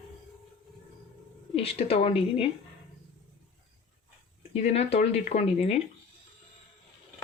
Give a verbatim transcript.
ಇಷ್ಟು ತೊಗೊಂಡಿದ್ದೀನಿ. ಇದನ್ನು ತೊಳೆದಿಟ್ಕೊಂಡಿದ್ದೀನಿ.